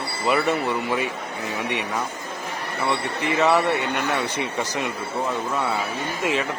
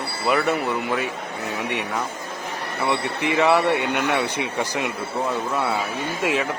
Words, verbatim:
வருடம் ஒரு முறை நீங்கள் வந்தீங்கன்னா நமக்கு தீராத என்னென்ன விஷயம் கஷ்டங்கள் இருக்கோ அது கூட இந்த இடத்துல